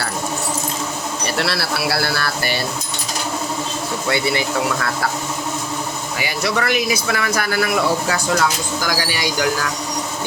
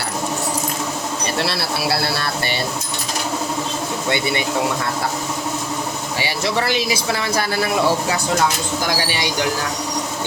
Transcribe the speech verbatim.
Ito na, natanggal na natin. So, pwede na itong mahatak. Ayan, sobrang linis pa naman sana ng loob. Kaso lang, gusto talaga ni Idol na